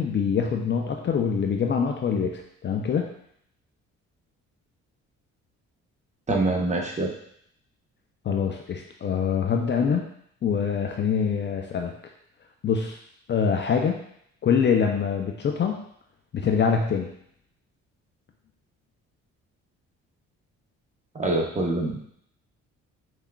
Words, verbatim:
بياخد نقط اكتر، واللي بيجمع نقط هو اللي بيكسب. تمام كده؟ تمام ماشي كده. خلاص قشطة. أه هبدأ أنا وخليني أسألك. بص، أه حاجة كل لما بتشوطها بترجع لك تاني. حاجة كل